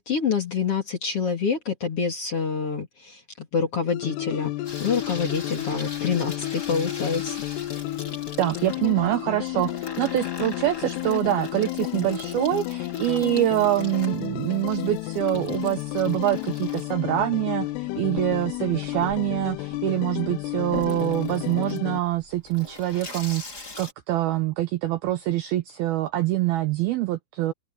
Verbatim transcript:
Тим нас двенадцать человек, это без, э, как бы руководителя. Ну, руководитель, да, вот тринадцатый получается. Так, я понимаю, хорошо. Ну, то есть получается, что да, коллектив небольшой, и, м, может быть, э, у вас э, бывают какие-то собрания или совещания, или, может быть, э, возможно, с этим человеком как-то м, какие-то вопросы решить э, один на один. Вот э,